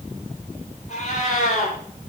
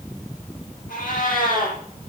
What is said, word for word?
(no speech)